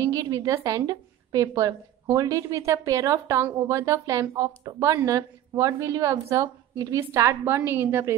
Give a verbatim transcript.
it with the sandpaper. Hold it with a pair of tongue over the flame of burner. What will you observe? It will start burning in the presence